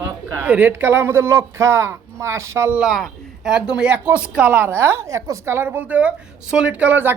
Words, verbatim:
Red colour মধ্যে লক্ষা, মাশাআল্লাহ একদম একস কালার। হ্যাঁ একস কালার বলতে সলিড কালার